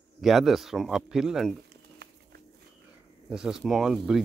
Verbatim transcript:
gathers from uphill, and there's a small bridge